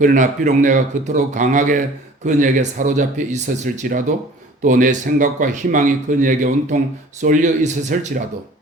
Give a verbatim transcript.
그러나 비록 내가 그토록 강하게 그녀에게 사로잡혀 있었을지라도 또 내 생각과 희망이 그녀에게 온통 쏠려 있었을지라도